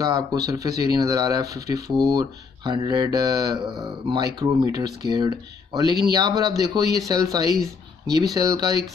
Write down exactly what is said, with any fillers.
आपको surface area नज़र आ रहा है fifty four hundred micrometer squared. और लेकिन यहाँ पर आप देखो ये सेल साइज़, ये भी सेल का एक